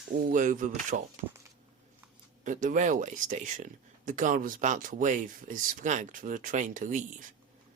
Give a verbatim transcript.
all over the shop. At the railway station, the guard was about to wave his flag for the train to leave,